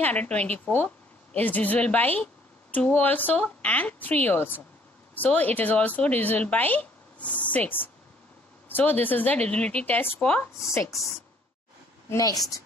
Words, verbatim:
three hundred twenty-four is divisible by two also and three also. So it is also divisible by six. So this is the divisibility test for six. Next,